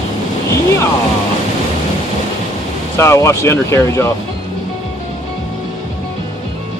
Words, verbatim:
Yeah. That's how I wash the undercarriage off.